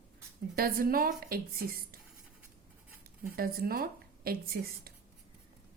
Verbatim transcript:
does not exist, does not exist.